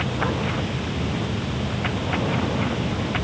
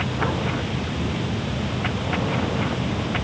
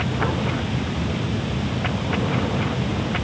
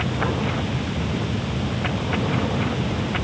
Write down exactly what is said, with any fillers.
(no speech)